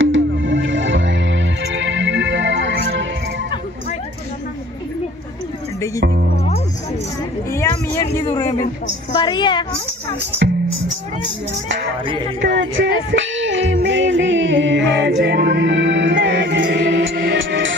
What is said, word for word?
Iya, Mian gitu Remin. Bari ya. Bari. Tuh